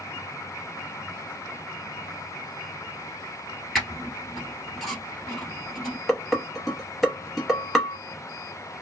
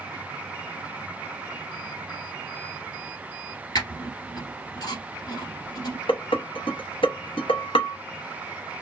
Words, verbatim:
(no speech)